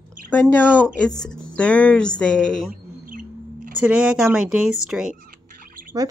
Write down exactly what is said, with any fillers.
But no, it's Thursday. Today I got my day straight.